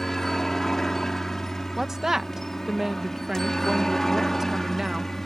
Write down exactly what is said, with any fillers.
What's that? Demanded Frank, wondering what was coming now.